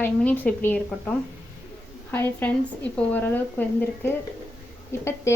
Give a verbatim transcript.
Five minutes இப்படியே இருக்கட்டும். Hi friends, இப்போ ஓரளவுக்கு வெந்திருக்கு. இப்போ